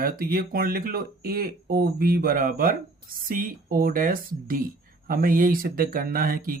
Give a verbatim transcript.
तो ये कोण लिख लो ए ओ बी बराबर सी ओ डैश डी। हमें यही सिद्ध करना है कि